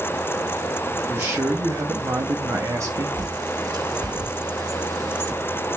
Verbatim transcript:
You sure you haven't minded my asking?